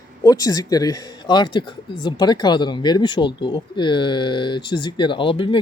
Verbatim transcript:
O çizikleri artık zımpara kağıdının vermiş olduğu o e, çizikleri alabilmek